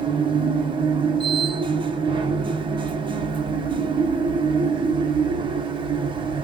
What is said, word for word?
(no speech)